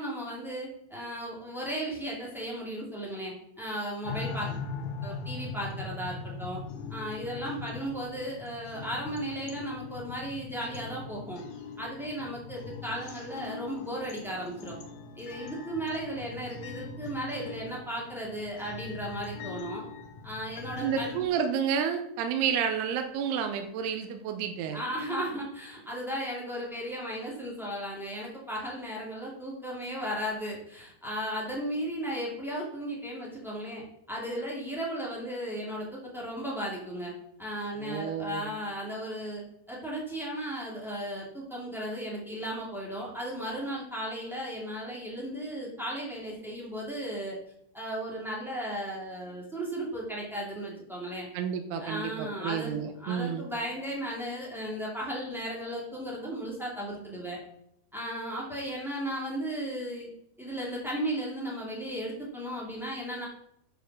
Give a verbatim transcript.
நம்ம வந்து அ ஒரே விஷயத்த செய்ய முடியும்னு சொல்லுங்களேன். அ மொபைல் பாக் டிவி பார்க்கிறதா இருக்கட்டும். அ இதெல்லாம் பண்ணும்போது அ ஆரம்ப நிலையில நமக்கு ஒரு மாரி ஜாலியா தான் போகும். அதுவே நமக்கு பிற்காலங்கள்ல ரொம்ப போர் அடிக்க ஆரம்பிச்சுரும். இது இதுக்கு மேல இதுல என்ன இருக்கு? இதுக்கு மேல இதுல என்ன பார்க்கறது? அப்படின்ற மாரி தோணும். அ என்னோட இந்த கண் தூங்குறதுங்க, தனிமையில நல்லா தூங்கலாமே போரி இழுத்து போத்திட்டு. அதுதான் எனக்கு ஒரு பெரிய மைனஸ்ன்னு சொல்லலாங்க. எனக்கு பகல் நேரங்கள்ல தூக்கமே வராது. அ அதன் மீறி நான் எப்படியாவது தூங்கிட்டேன்னு வச்சுக்கோங்களேன், அதுல இரவுல வந்து என்னோட தூக்கத்த ரொம்ப பாதிக்குங்க. அ ந அ ஓ! அந்த ஒரு தொடர்ச்சியான அ தூக்கம்ங்கிறது எனக்கு இல்லாம போயிடும். அது மறுநாள் காலையில என்னால எழுந்து காலை வேலை செய்யும்போது, அ ஒரு நல்ல சுறுசுறுப்பு கிடைக்காதுன்னு வச்சுக்கோங்களேன். கண்டிப்பா, ஆ கண்டிப்பா. அதற் புரியுதுங்க. ம். அதற்கு பயந்தே நானு இந்த பகல் நேரங்கள்ல தூங்குறத முழுசா தவிர்த்துடுவேன். ஆ அப்ப என்ன நான் வந்து இதுல இந்த தனிமையிலருந்து நம்ம வெளிய எடுத்துக்கணும் அப்டின்னா என்னன்னா